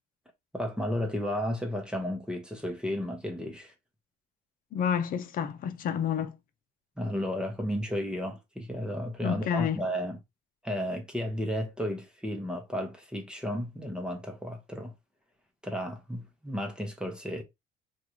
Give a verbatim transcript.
Ah, ma allora ti va se facciamo un quiz sui film, che dici? Vai, ci sta, facciamolo. Allora, comincio io. Ti chiedo, la prima Ok. domanda è eh, chi ha diretto il film Pulp Fiction del novantaquattro tra Martin Scorsese,